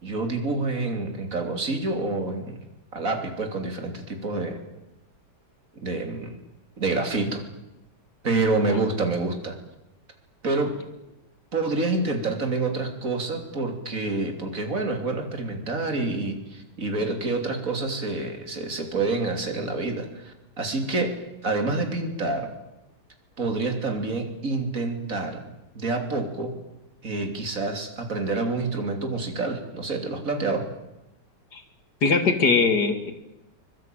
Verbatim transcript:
Yo dibujo en, en carboncillo o en- a lápiz, pues con diferentes tipos de, de, de grafito. Pero me gusta, me gusta. Pero podrías intentar también otras cosas porque, porque bueno, es bueno experimentar y, y ver qué otras cosas se, se, se pueden hacer en la vida. Así que, además de pintar, podrías también intentar de a poco eh, quizás aprender algún instrumento musical. No sé, ¿te lo has planteado? Fíjate que